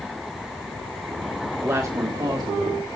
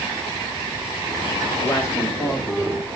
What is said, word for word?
Lasting